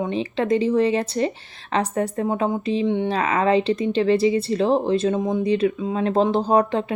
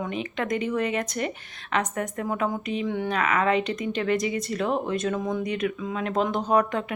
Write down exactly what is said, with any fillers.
অনেকটা দেরি হয়ে গেছে, আস্তে আস্তে মোটামুটি আড়াইটে তিনটে বেজে গেছিলো। ওই জন্য মন্দির মানে বন্ধ হওয়ার তো একটা